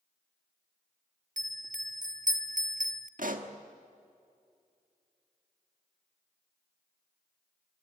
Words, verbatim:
(no speech)